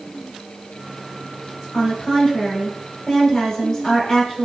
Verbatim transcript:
On the contrary, phantasms are actual